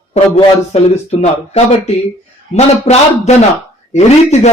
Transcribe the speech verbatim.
ప్రభువారు సెలవిస్తున్నారు. కాబట్టి మన ప్రార్థన ఏ రీతిగా